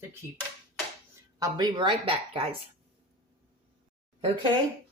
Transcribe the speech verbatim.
to keep. I'll be right back, guys. Okay,